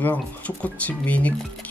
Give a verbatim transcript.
초코칩 미니